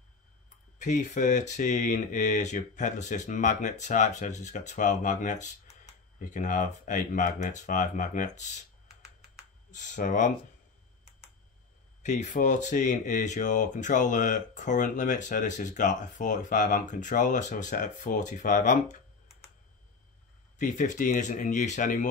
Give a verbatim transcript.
P thirteen is your pedal assist magnet type, so this has got twelve magnets. You can have eight magnets, five magnets, so on. P fourteen is your controller current limit, so this has got a forty-five amp controller, so we'll set at forty-five amp. P fifteen isn't in use anymore.